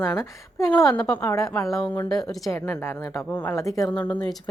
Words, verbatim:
ാണ് അപ്പോൾ ഞങ്ങൾ വന്നപ്പം അവിടെ വള്ളവും കൊണ്ട് ഒരു ചേട്ടനുണ്ടായിരുന്നു കേട്ടോ. അപ്പം വള്ളത്തിൽ കയറുന്നുണ്ടോയെന്ന് ചോദിച്ചപ്പോൾ